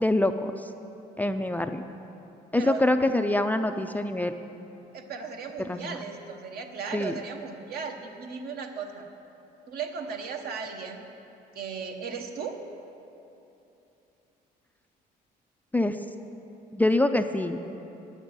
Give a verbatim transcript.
de locos en mi barrio. Eso creo que sería una noticia a nivel Eh, pero sería mundial internacional. esto, sería claro, Sí. sería mundial. Y, y dime una cosa, ¿tú le contarías a alguien que eres tú? Pues yo digo que sí,